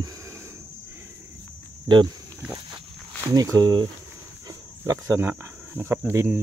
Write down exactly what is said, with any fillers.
เดิมนี่คือลักษณะนะครับดิน